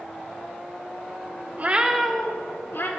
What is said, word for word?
(no speech)